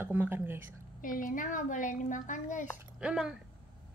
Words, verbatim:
aku makan guys. Lilina nggak boleh dimakan guys. Emang